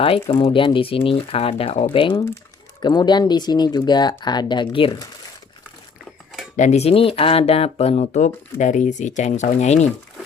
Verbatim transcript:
Kemudian di sini ada obeng. Kemudian di sini juga ada gear. Dan di sini ada penutup dari si chainsaw-nya ini.